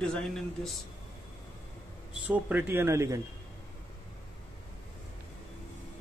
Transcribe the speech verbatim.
design in this, so pretty and elegant.